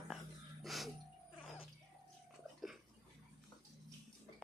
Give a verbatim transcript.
(no speech)